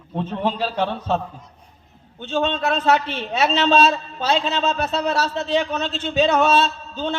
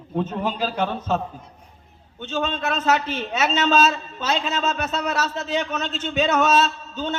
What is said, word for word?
অজু ভঙ্গের কারণ সাতটি। অজু ভঙ্গের কারণ সাতটি। এক নাম্বার, পায়খানা বা পেশাবের রাস্তা দিয়ে কোনো কিছু বের হওয়া। দু